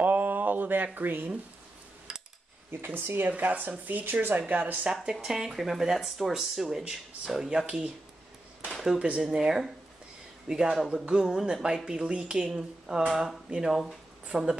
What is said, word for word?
all of that green. You can see I've got some features. I've got a septic tank. Remember, that stores sewage, so yucky poop is in there. We got a lagoon that might be leaking, uh, you know, from the